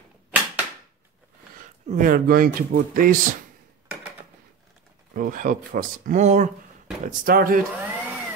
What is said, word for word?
We are going to put this, will help us more. Let's start it.